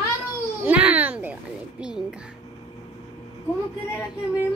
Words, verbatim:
No, hombre, vale, pinga. ¿Cómo que era que me